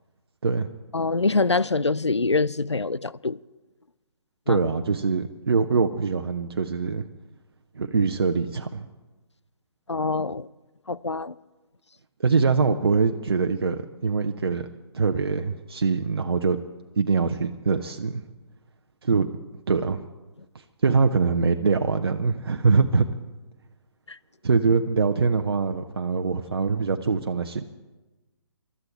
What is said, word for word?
对。哦，你很单纯就是以认识朋友的角度。对啊，就是因为因为我不喜欢就是有预设立场。哦，好吧。而且加上我不会觉得一个因为一个人特别吸引，然后就一定要去认识，就是对啊，就他可能很没料啊这样子，所以就聊天的话，反而我反而会比较注重在心